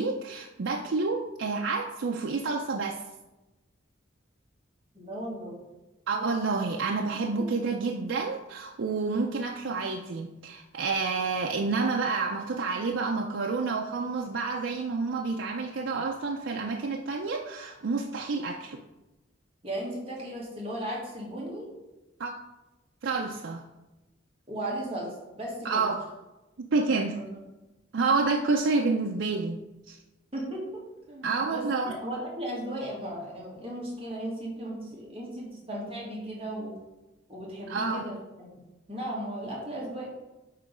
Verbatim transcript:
باكلوا عدس وفوقيه صلصه بس. لا والله. اه والله انا بحبه كده جدا وممكن اكله عادي. آه انما بقى محطوط عليه بقى مكرونه وحمص بقى زي ما هما بيتعمل كده اصلا في الاماكن التانية، مستحيل اكله. يعني انت بتاكلي بس اللي هو العدس البني آه، صلصه. وعليه صلصه بس كده؟ اه كده. هو ده الكشري بالنسبه لي. اه بس والله. هو الاكل اذواق بقى، يعني ايه المشكله؟ انت بت... انت بتستمتعي بيه كده و... وبتحبيه كده. اه نعم، هو الاكل اذواق.